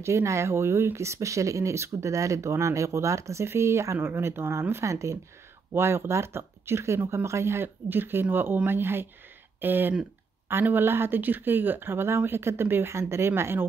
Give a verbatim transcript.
rajeynayaa hooyooyinka especially inay isku dadaali doonaan ay qudaarta si fiican u cuni doonaan ma fahanteen waayo qudaarta jirkeenu ka maqan yahay jirkeenu waa ooman yahay een ani wallahi hada jirkeyga rabadaan wixii ka dambeeyay waxaan dareemaa inuu